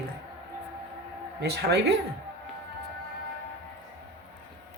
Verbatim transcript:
Mais je travaille bien.